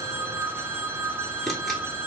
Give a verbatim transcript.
(no speech)